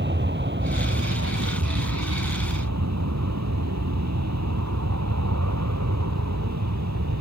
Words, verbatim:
(no speech)